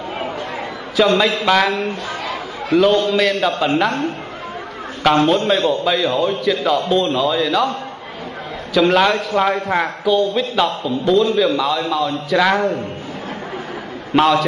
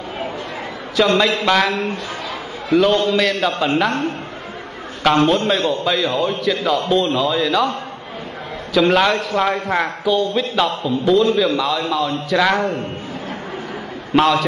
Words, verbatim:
cho mấy ban lột miền đập bản nắng cả muốn mấy bộ bay hỏi chết đỏ buồn hỏi vậy nó chấm lái slide thà covid đọc cũng bốn việc màu màu trao màu